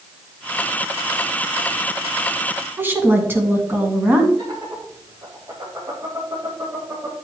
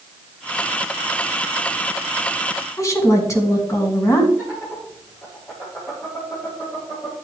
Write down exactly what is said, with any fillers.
I should like to look all around.